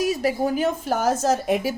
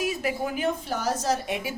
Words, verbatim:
These begonia flowers are edible.